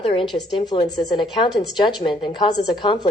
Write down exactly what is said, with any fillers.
Other interest influences an accountant's judgment and causes a conflict